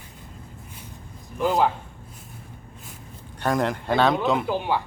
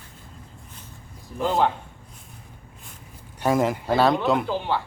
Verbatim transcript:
เออว่ะทางเนินให้น้ำจมจมว่ะ